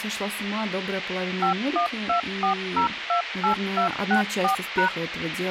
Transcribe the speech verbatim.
сошла с ума добрая половина Америки, и, наверное, одна часть успеха этого дела